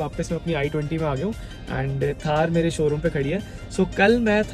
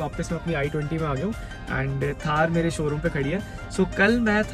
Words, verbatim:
वापस मैं अपनी आई ट्वेंटी में आ गया हूँ एंड थार मेरे शोरूम पे खड़ी है। सो so, कल मैं